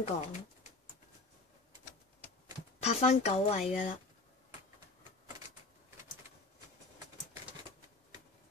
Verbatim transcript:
講，拍翻九位噶啦。